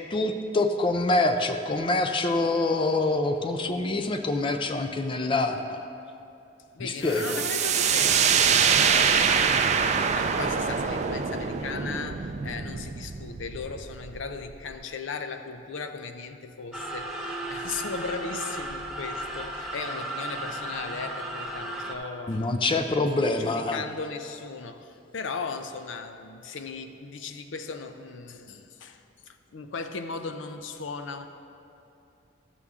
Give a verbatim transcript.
tutto commercio, commercio consumismo e commercio anche nell'arte. Mi spiego. Questa influenza americana eh, non si discute, loro sono in grado di cancellare la cultura come niente fosse, sono bravissimi in questo, è un'opinione personale, eh, non c'è problema. Non sto giudicando nessuno, però insomma se mi dici di questo non, in qualche modo non suona